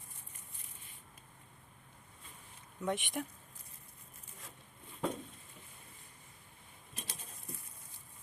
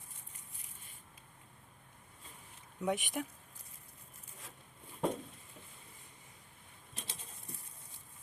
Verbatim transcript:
Бачите?